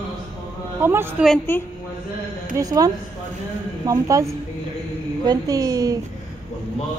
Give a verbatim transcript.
How much? twenty? This one? Mumtaz? twenty.